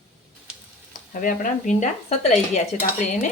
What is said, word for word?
હવે આપણા ભીંડા સતળાઈ ગયા છે તો આપણે એને